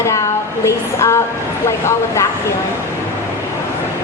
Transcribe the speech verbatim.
out, lace up, like all of that feeling.